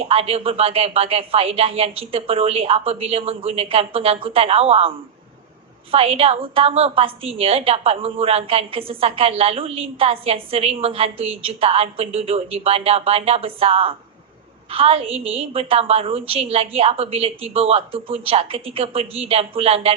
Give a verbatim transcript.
Ada berbagai-bagai faedah yang kita peroleh apabila menggunakan pengangkutan awam. Faedah utama pastinya dapat mengurangkan kesesakan lalu lintas yang sering menghantui jutaan penduduk di bandar-bandar besar. Hal ini bertambah runcing lagi apabila tiba waktu puncak ketika pergi dan pulang dari